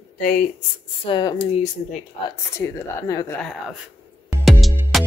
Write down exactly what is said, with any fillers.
dates, so I'm going to use some date dots too that I know that I have.